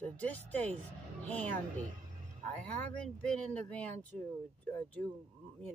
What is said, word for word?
So this stays handy. I haven't been in the van to uh, do, you know,